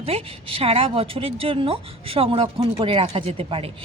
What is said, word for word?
সারা বছরের জন্য সংরক্ষণ করে রাখা যেতে পারে।